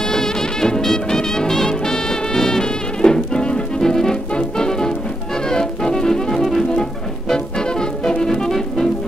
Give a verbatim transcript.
(no speech)